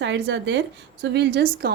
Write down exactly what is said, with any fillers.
sides are there, so we'll just count